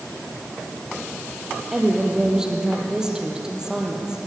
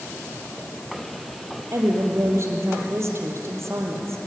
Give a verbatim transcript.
Everyone arranged and held this toast in silence.